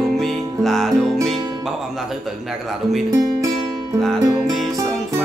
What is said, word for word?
Do mi là do mi, bóc âm ra thứ tự ra cái là do mi này. Là do mi.